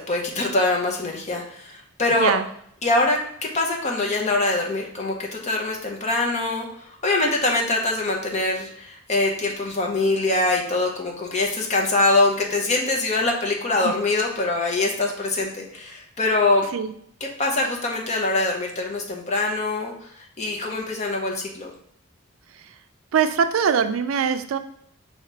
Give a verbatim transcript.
puede quitar todavía más energía. Pero, yeah. ¿y ahora qué pasa cuando ya es la hora de dormir? Como que tú te duermes temprano. Obviamente también tratas de mantener eh, tiempo en familia y todo, como con que ya estés cansado, aunque te sientes y ves la película dormido, pero ahí estás presente. Pero, sí. ¿qué pasa justamente a la hora de dormir? ¿Te duermes temprano? ¿Y cómo empieza de nuevo el ciclo? Pues trato de dormirme a esto